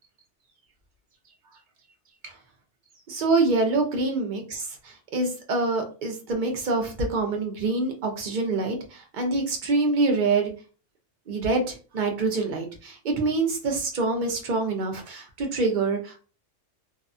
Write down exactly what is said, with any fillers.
So yellow green mix is uh, is the mix of the common green oxygen light and the extremely rare red nitrogen light. It means the storm is strong enough to trigger